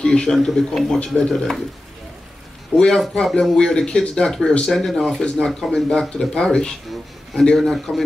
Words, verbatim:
education to become much better than you. We have a problem where the kids that we are sending off is not coming back to the parish, and they're not coming